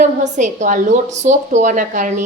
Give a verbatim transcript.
હશે તો આ લોટ સોફ્ટ હોવાના કારણે